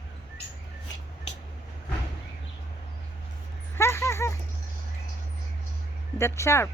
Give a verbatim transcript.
That sharp.